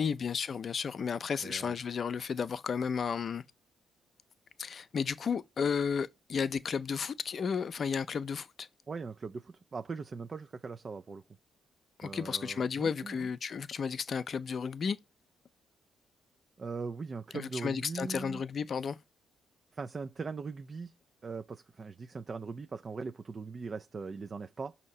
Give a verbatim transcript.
Oui, bien sûr, bien sûr, mais après c'est Et enfin, je veux dire le fait d'avoir quand même un, mmh mais du coup, heu, il y a des clubs de foot qui, heu enfin, il y a un club de foot? ouais, il y a un club de foot. Bah, après, je sais même pas jusqu'à quel âge ça va pour le coup. OK, parce que tu Heu, m'as dit, ouais, vu non, que tu vu que tu m'as dit que c'était un club de rugby, heu, oui, il y a un club vu que de tu m'as dit que c'était un terrain de rugby. rugby, pardon. Enfin, c'est un terrain de rugby, heu, parce que enfin, je dis que c'est un terrain de rugby parce qu'en vrai, les poteaux de rugby, ils restent, heu, ils les enlèvent pas.